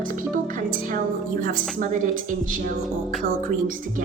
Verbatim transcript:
People can tell you have smothered it in gel or curl creams to get